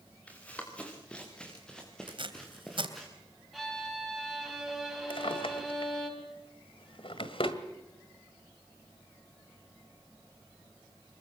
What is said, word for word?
(no speech)